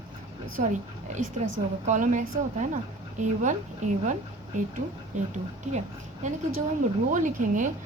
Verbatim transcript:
Sorry इस तरह से होगा, कॉलम ऐसा होता है ना, ए one A one A to A to, ठीक है। यानी कि जब हम रो लिखेंगे